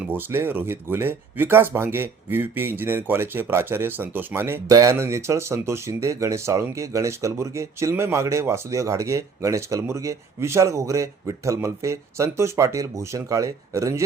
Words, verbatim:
भोसले, रोहित घुले, विकास भांगे, व्हीव्हीपी engineering कॉलेजचे प्राचार्य संतोष माने, दयानंद निचळ, संतोष शिंदे, गणेश साळुंके, गणेश कलबुर्गे, चिन्मय मागडे, वासुदेव घाडगे, गणेश कलबुर्गे, विशाल घोगरे, विठ्ठल मलपे, संतोष पाटील, भूषण काळे, रणजित